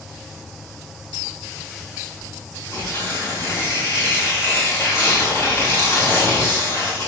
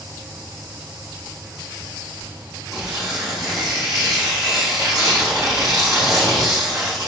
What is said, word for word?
(no speech)